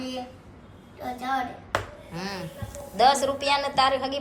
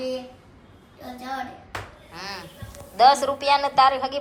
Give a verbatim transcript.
દસ રૂપિયા ને તારે હગી